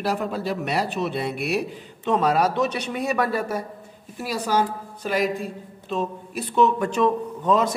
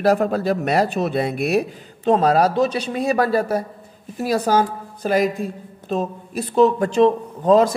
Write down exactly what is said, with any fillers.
Rafale जब match हो जाएंगे तो हमारा दो चश्मे बन जाता है। इतनी आसान स्लाइड थी, तो इसको बच्चों गौर से